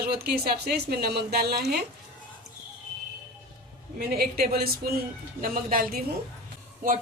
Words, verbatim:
ज़रूरत के हिसाब से इसमें नमक डालना है। मैंने एक टेबल स्पून नमक डाल दी हूँ।